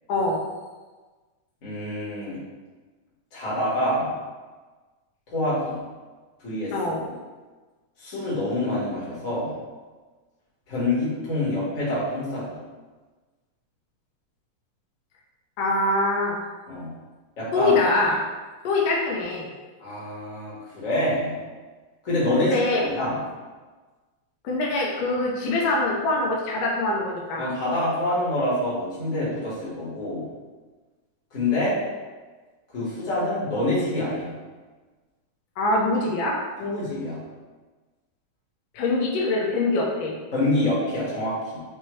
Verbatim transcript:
어. 음, 자다가 토하기 vs 어. 술을 너무 많이 마셔서 변기통 옆에다가 똥 싸기. 아, 어, 똥이 약간, 나. 똥이 깔끔해. 아, 그래? 근데 너네 집은 근데, 아니야. 근데 그 집에서 하면 토하는 거지, 자다 토하는 어, 거니까. 자다가 토하는 거라서 뭐 침대에 묻었을 거고. 근데 그 후자는 너네 집이 아니야. 아, 누구 집이야? 친구 집이야. 변기지? 그래도 변기 옆에. 변기 옆이야, 정확히.